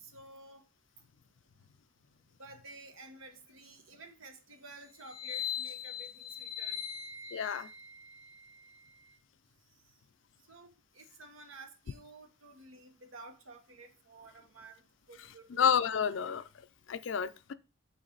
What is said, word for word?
So birthday, anniversary, even festival, chocolates make everything sweeter. Yeah. So if someone asks you to live without chocolate for a month, could you do No, it? no, no, no. I cannot.